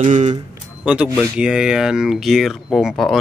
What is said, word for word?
untuk bagian gear pompa